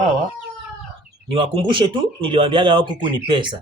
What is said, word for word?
Hawa niwakumbushe tu, niliwaambiaga wao kuku ni pesa.